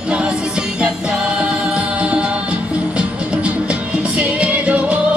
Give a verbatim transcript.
Nasisikat na